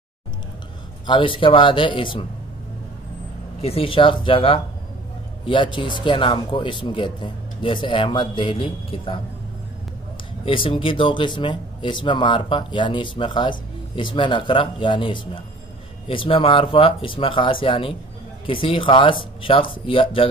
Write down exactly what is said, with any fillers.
अब इसके बाद है इस्म। किसी शख्स, जगह या चीज़ के नाम को इस्म कहते हैं, जैसे अहमद दहली किताब। इस्म की दो किस्में, इस्म मारफा यानी इस्म ख़ास, इस्म नकरा यानी इस्म। इस्म मारफा इस्म ख़ास यानी किसी ख़ास शख्स या जगह